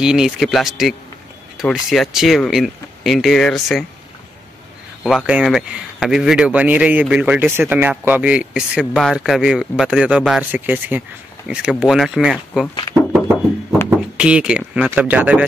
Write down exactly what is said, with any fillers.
ही नहीं, इसकी प्लास्टिक थोड़ी सी अच्छी है इंटीरियर से वाकई में। अभी वीडियो बनी रही है बिल्ड क्वालिटी से, तो मैं आपको अभी इससे बाहर का भी बता देता हूँ बाहर से कैसी है। इसके बोनट में आपको ठीक है, मतलब ज़्यादा भी